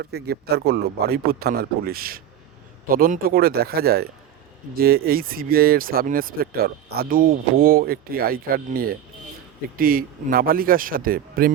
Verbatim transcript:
কে গ্রেপ্তার করলো বারুইপুর থানার পুলিশ। তদন্ত করে দেখা যায় যে এই সিবিআইয়ের সাব ইন্সপেক্টর আদৌ ভুয়ো একটি আই কার্ড নিয়ে একটি নাবালিকার সাথে প্রেমে